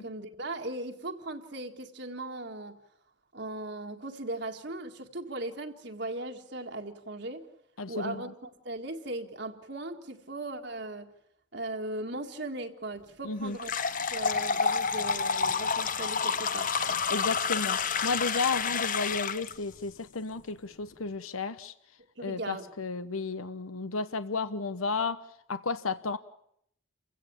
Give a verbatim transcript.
comme débat. Et il faut prendre ces questionnements en, en considération, surtout pour les femmes qui voyagent seules à l'étranger. Absolument. Ou avant de s'installer, c'est un point qu'il faut euh, euh, mentionner, quoi, qu'il faut prendre en compte euh, avant de, de s'installer quelque part. Exactement. Moi déjà, avant de voyager, c'est, c'est certainement quelque chose que je cherche. Euh, parce que oui, on doit savoir où on va, à quoi s'attendre.